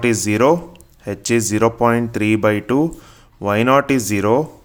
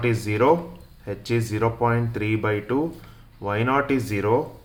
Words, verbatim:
is zero, h is zero point three by two, y naught is zero,